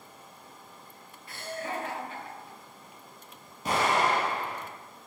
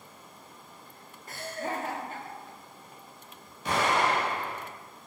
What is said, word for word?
(no speech)